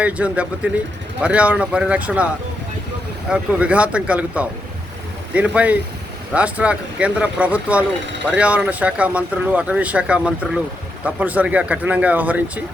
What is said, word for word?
వైద్యం దెబ్బతిని పర్యావరణ పరిరక్షణకు విఘాతం కలుగుతాం. దీనిపై రాష్ట్ర కేంద్ర ప్రభుత్వాలు, పర్యావరణ శాఖ మంత్రులు, అటవీ శాఖ మంత్రులు తప్పనిసరిగా కఠినంగా వ్యవహరించి